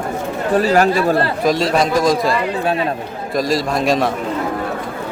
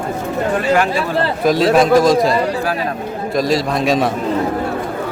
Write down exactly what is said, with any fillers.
চল্লিশ ভাঙতে বললাম। চল্লিশ ভাঙতে বলছেন? চল্লিশ ভাঙে না। চল্লিশ ভাঙে না।